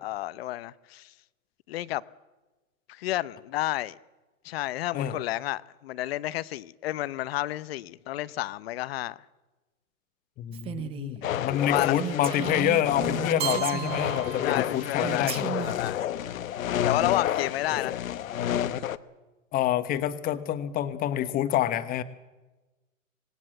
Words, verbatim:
เอ่อเรียกว่าอะไรนะเล่นกับเพื่อนได้ใช่ถ้ามุดกดแรงอ่ะมันจะเล่นได้แค่สี่เอ้ยมันมันห้ามเล่นสี่ต้องเล่นสามไม่ก็ห้ามันในคูดมัลติเพลเยอร์เอาเป็นเพื่อนเราได้ใช่ไหมเราจะเป็นคูดใครได้ใช่ไหมแต่ว่าระหว่างเกมไม่ได้นะอ๋อโอเคก็ก็ต้องต้องต้องรีคูดก่อนนะ